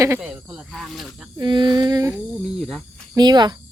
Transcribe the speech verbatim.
แปะคนละทางเลยจ้ะอืมโอ้มีอยู่นะมีบ่